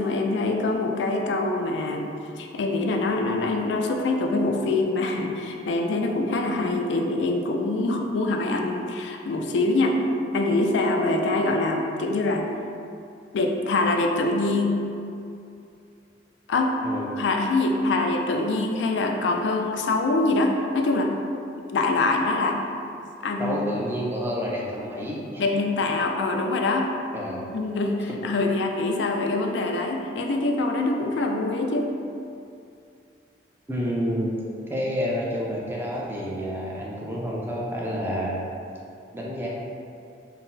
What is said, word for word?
Mà em thấy có một cái câu mà em nghĩ là nó nó đang nó xuất phát từ cái bộ phim mà mà em thấy nó cũng khá là hay, thì, thì em cũng muốn hỏi anh một xíu nha. Anh nghĩ sao về cái gọi là kiểu như là đẹp thà là đẹp tự nhiên ơ ừ. thà cái gì thà là đẹp tự nhiên hay là còn hơn xấu gì đó, nói chung là đại loại đó là anh xấu tự nhiên còn hơn là đẹp thẩm mỹ, đẹp nhân tạo. Ờ đúng rồi đó. Ừ. Ừ thì anh nghĩ sao về cái vấn đề đấy? Em thấy cái câu đó nó cũng khá là vui ấy chứ. Ừm, cái nói chung là cái đó thì à, anh cũng không có phải là đánh giá